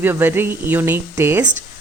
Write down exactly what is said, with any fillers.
a very unique taste.